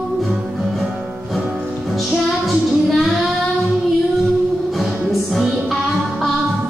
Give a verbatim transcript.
Try to deny